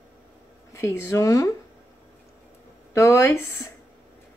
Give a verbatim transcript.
Fiz um, dois,